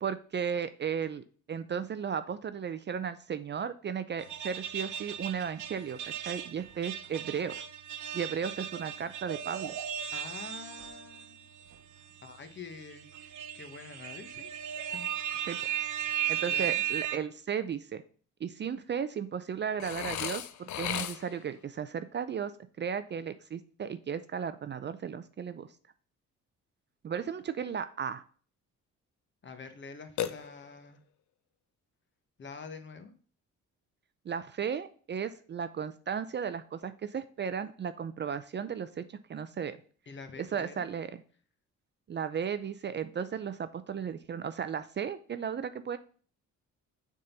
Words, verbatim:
porque el, entonces los apóstoles le dijeron al Señor, tiene que ser sí o sí un evangelio, ¿cachai? Y este es Hebreos, y Hebreos es una carta de Pablo. Ah, ay, qué, qué buen análisis. Sí, entonces el C dice, y sin fe es imposible agradar a Dios, porque es necesario que el que se acerca a Dios crea que Él existe y que es galardonador de los que le buscan. Me parece mucho que es la A. A ver, lee la, la, la A de nuevo. La fe es la constancia de las cosas que se esperan, la comprobación de los hechos que no se ven. ¿Y la B? Eso sale. La B dice, entonces los apóstoles le dijeron, o sea, la C, que es la otra que puede